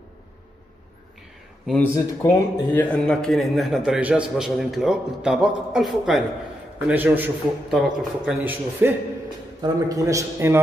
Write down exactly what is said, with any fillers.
ونزيدكم هي ان كاين عندنا هنا درجات باش غادي نطلعوا للطابق الفوقاني. انا نجيو نشوفوا الطابق الفوقاني شنو فيه. راه ما كايناش